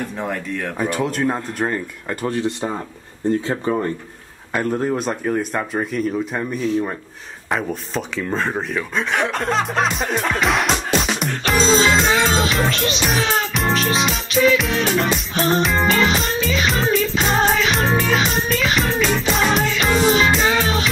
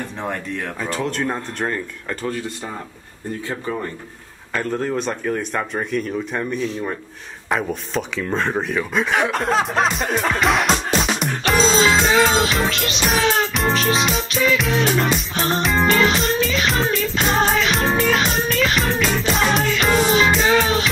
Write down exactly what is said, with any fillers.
I have no idea, bro. I told you not to drink. I told you to stop. And you kept going. I literally was like, Ilya, stop drinking. You looked at me and you went, I will fucking murder you.